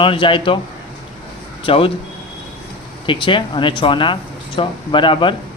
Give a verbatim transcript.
ત્રણ જાય તો ચૌદ, ઠીક છે, અને છના છ બરાબર